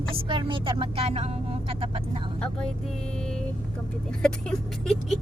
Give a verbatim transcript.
square meter, magkano ang katapat na? Oh? Ah, pwede compute natin.